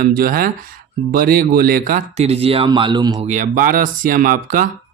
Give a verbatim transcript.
जो है बड़े गोले का त्रिज्या मालूम हो गया। बारह सी एम आपका